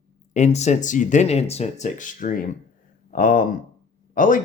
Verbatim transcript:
Incense see, then incense extreme. Um, I like